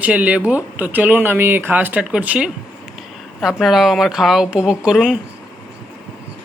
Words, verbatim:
হচ্ছে লেবু। তো চলুন আমি খাওয়া স্টার্ট করছি, আপনারাও আমার খাওয়া উপভোগ করুন।